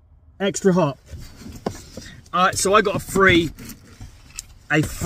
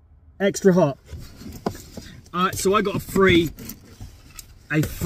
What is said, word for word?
Extra hot. Alright, so I got a free, a